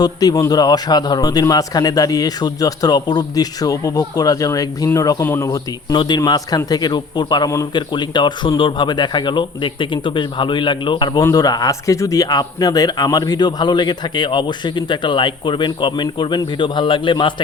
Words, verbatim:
সত্যি বন্ধুরা অসাধারণ। নদীর মাঝখানে দাঁড়িয়ে সূর্যাস্তের অপরূপ দৃশ্য উপভোগ করা যেন এক ভিন্ন রকম অনুভূতি। নদীর মাঝখান থেকে রূপপুর পারমাণবিকের কুলিং টাওয়ার সুন্দরভাবে দেখা গেল, দেখতে কিন্তু বেশ ভালোই লাগলো। আর বন্ধুরা আজকে যদি আপনাদের আমার ভিডিও ভালো লেগে থাকে অবশ্যই কিন্তু একটা লাইক করবেন, কমেন্ট করবেন, ভিডিও ভালো লাগলে মাস্ট